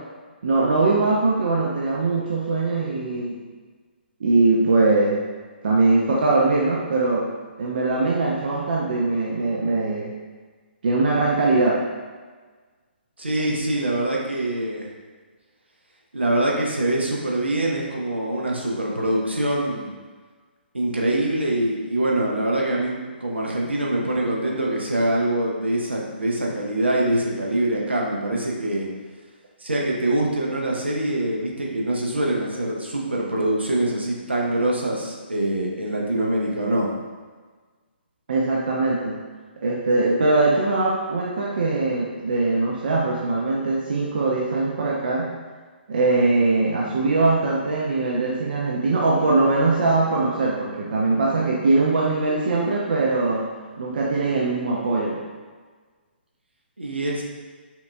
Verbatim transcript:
No, no vi más porque, bueno, tenía mucho sueño y, y pues también toca dormir, ¿no? Pero en verdad me enganchó bastante y me, me, me tiene una gran calidad. Sí, sí, la verdad que la verdad que se ve súper bien, es como una superproducción increíble y, y bueno, la verdad que a mí como argentino me pone contento que se haga algo de esa, de esa calidad y de ese calibre acá. Me parece que sea que te guste o no la serie, viste que no se suelen hacer superproducciones así tan grosas eh, en Latinoamérica, ¿o no? Exactamente. Este, pero de hecho me he dado cuenta que de, no sé, aproximadamente cinco o diez años para acá, eh, ha subido bastante el nivel del cine argentino, o por lo menos se ha dado a conocer, porque también pasa que tiene un buen nivel siempre, pero nunca tienen el mismo apoyo. Y es